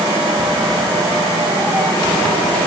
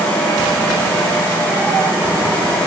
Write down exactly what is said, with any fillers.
(no speech)